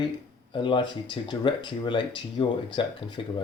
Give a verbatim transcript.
are likely to directly relate to your exact configuration.